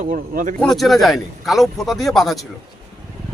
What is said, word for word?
কোনো চেনা যায়নি, কালো ফোঁটা দিয়ে বাঁধা ছিল।